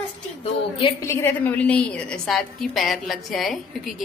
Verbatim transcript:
तो गेट पे लिख रहे थे, मैं बोली नहीं शायद कि पैर लग जाए क्योंकि